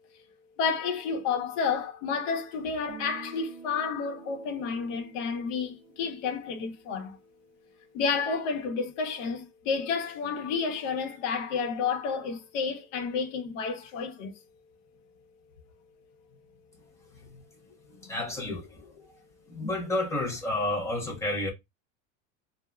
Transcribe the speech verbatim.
But if you observe, mothers today are actually far more open minded than we give them credit for. They are open to discussions, they just want reassurance that their daughter is safe and making wise choices. Absolutely. But daughters uh, also carry